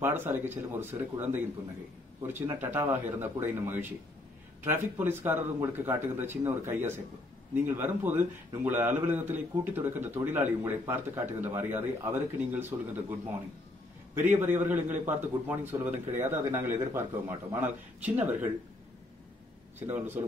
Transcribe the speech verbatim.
பாடசாலைக்கு செல்லும் ஒரு சிறு குழந்தையின் புன்னகை, ஒரு சின்ன டட்டாவாக இருந்த கூட இன்னும் மகிழ்ச்சி, டிராபிக் போலீஸ்காரர் உங்களுக்கு காட்டுகின்ற சின்ன ஒரு கையசைப்பு, நீங்கள் வரும்போது உங்களை அலுவலகத்திலே கூட்டி துடைக்கின்ற தொழிலாளி உங்களை பார்த்து காட்டுகின்ற மரியாதை, அவருக்கு நீங்கள் சொல்கின்ற குட் மார்னிங். பெரிய பெரியவர்கள் எங்களை பார்த்து குட் மார்னிங் சொல்வதும் கிடையாது, அதை நாங்கள் எதிர்பார்க்க மாட்டோம். ஆனால் சின்னவர்கள் சின்னவர்கள்